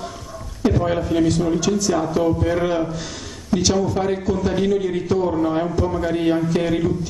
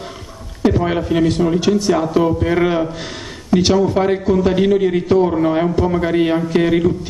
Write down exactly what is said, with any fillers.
e poi alla fine mi sono licenziato per, diciamo, fare il contadino di ritorno, è un po' magari anche riduttivo